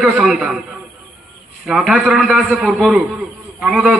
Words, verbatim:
सन्तान राधाचरण दास पूर्व कामद